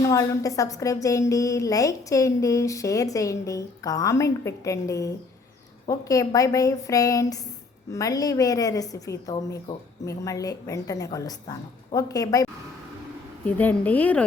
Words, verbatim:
వాళ్ళు ఉంటే సబ్స్క్రైబ్ చేయండి, లైక్ చేయండి, షేర్ చేయండి, కామెంట్ పెట్టండి. Okay, by bye friends. మళ్ళీ వేరే రెసిపీతో మీకు మీకు మళ్ళీ వెంటనే కలుస్తాను. Okay, by. ఇదండి